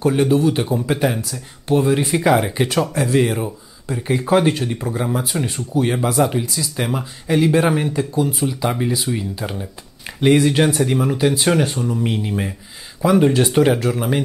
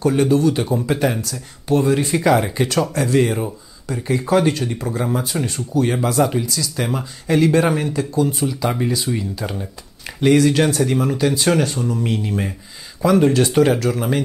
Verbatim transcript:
con le dovute competenze può verificare che ciò è vero, perché il codice di programmazione su cui è basato il sistema è liberamente consultabile su Internet. Le esigenze di manutenzione sono minime. Quando il gestore aggiornamenti